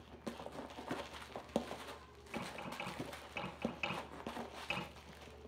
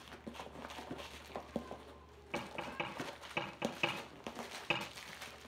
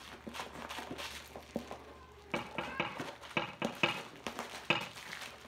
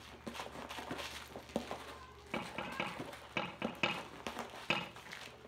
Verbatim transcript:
(no speech)